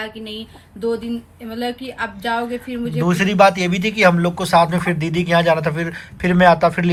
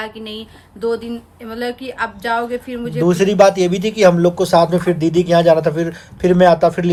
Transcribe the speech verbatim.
कि नहीं दो दिन मतलब कि अब जाओगे फिर मुझे। दूसरी बात ये भी थी कि हम लोग को साथ में फिर दीदी के यहाँ जाना था, फिर फिर मैं आता फिर